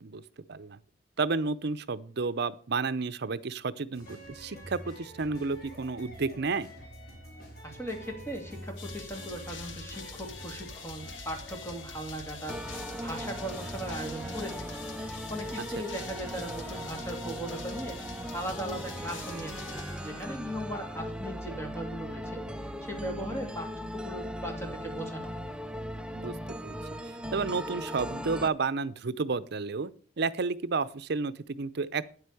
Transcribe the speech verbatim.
বুঝতে পারলাম। তবে নতুন শব্দ বা বানান নিয়ে সবাইকে সচেতন করতে শিক্ষা প্রতিষ্ঠানগুলো কি কোনো উদ্যোগ নেয়? আসলে এক্ষেত্রে শিক্ষা প্রতিষ্ঠানগুলো সাধারণত শিক্ষক প্রশিক্ষণ, পাঠ্যক্রম হালনাগাদ আর ভাষা কর্মশালার আয়োজন করে থাকে। অনেক আচ্ছা, স্কুলে আচ্ছা। দেখা যায় তারা নতুন ভাষার প্রবণতা নিয়ে আলাদা আলাদা ক্লাসও নিয়ে থাকে, যেখানে নিয়ম আর আধুনিক যে ব্যবহারগুলো রয়েছে সেই ব্যবহারে পার্থক্যগুলো বাচ্চাদেরকে বোঝানো হয়। বুঝতে পেরেছি। তবে নতুন শব্দ বা বানান দ্রুত বদলালেও লেখালেখি বা অফিসিয়াল নথিতে কিন্তু এক